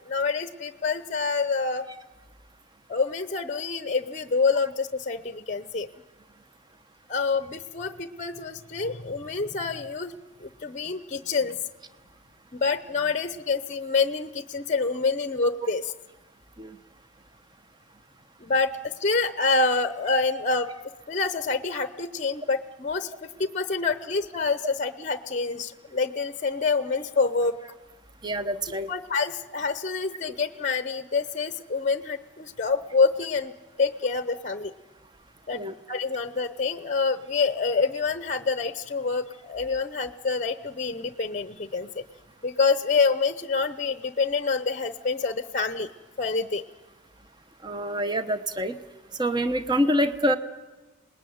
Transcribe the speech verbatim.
Nowadays people are uh, women are doing in every role of the society, we can say. Uh, before people were still women are used to be in kitchens, but nowadays we can see men in kitchens and women in workplace. Yeah. But still uh, uh, in, uh, still our society had to change, but most fifty percent or at least our society had changed, like they'll send their women for work. Yeah, that's right. But as, as soon as they get married, they says women had to stop working and take care of the family. That, Yeah. that is not the thing. Uh, we, uh, everyone have the rights to work. Everyone has the right to be independent, we can say. Because we, women should not be dependent on their husbands or the family for anything. Uh, yeah, that's right. So when we come to like uh,